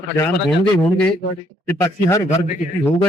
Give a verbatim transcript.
ਜਾਣ ਹੋਣਗੇ ਹੋਣਗੇ ਤੇ ਬਾਕੀ ਹਰ ਵਰਗ ਤੁਸੀਂ ਹੋਊਗਾ